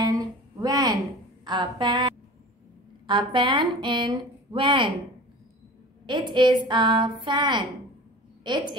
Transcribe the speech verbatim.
in van. A pen. A pen in van. It is a fan. It